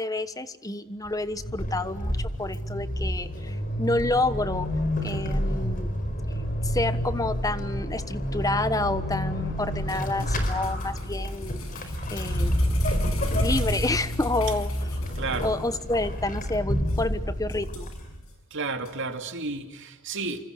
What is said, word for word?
de veces y no lo he disfrutado mucho por esto de que no logro eh, ser como tan estructurada o tan ordenada, sino más bien eh, libre o, claro. o, o suelta, no sé, voy por mi propio ritmo. Claro, claro, sí, sí.